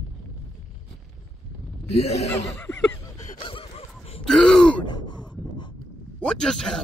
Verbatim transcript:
Yeah. Dude! What just happened?